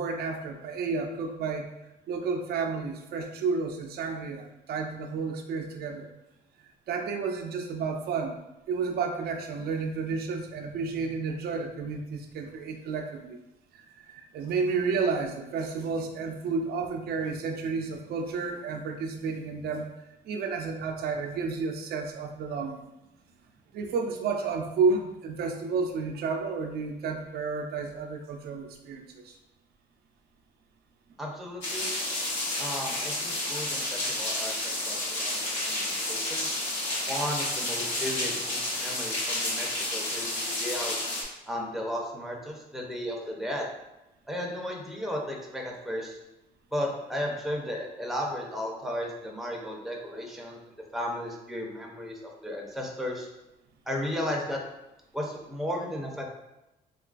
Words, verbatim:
before and after paella cooked by local families, fresh churros, and sangria tied to the whole experience together. That day wasn't just about fun, it was about connection, learning traditions, and appreciating the joy that communities can create collectively. It made me realize that festivals and food often carry centuries of culture, and participating in them, even as an outsider, gives you a sense of belonging. Do you focus much on food and festivals when you travel, or do you tend to prioritize other cultural experiences? Absolutely. Um, I think food and festival are central to our communication. One of the most vivid memories from New Mexico is the Dia um, de los Muertos, the Day of the Dead. I had no idea what to expect at first, but I observed the elaborate altars, the marigold decoration, the families' pure memories of their ancestors. I realized that was more than a